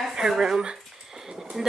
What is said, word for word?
her room. And